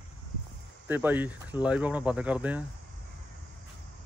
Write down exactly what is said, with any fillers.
ਤੇ ਭਾਈ ਲਾਈਵ ਆਪਣਾ ਬੰਦ ਕਰਦੇ ਆਂ।